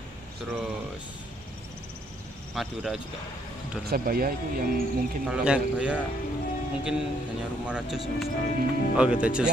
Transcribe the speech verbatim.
terus Madura juga. Sebaya itu yang mungkin kalau yang Sebaya mungkin hanya Rumah Raja sama sekali. Hmm. Oh gitu aja.